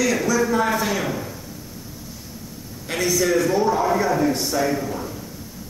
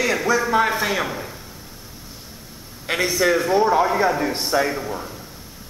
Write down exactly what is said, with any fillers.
with my family. And he says, Lord, all you got to do is say the word.